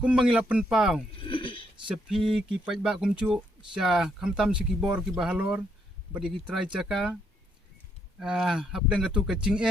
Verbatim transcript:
kum bangilapan pau sepi ki pai ba kum chu sya khamtam si ki bor ki bahalor badi ki trai chaka hapdang tu ka ching